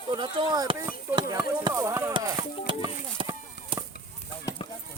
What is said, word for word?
ตัวน้าจ้อยไปตัวอยู่ตัวน้าจ้อย